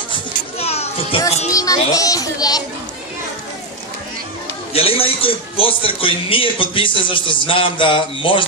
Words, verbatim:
Evo snimam te. Jel ima iko poster koji nije potpisan zašto znam da možda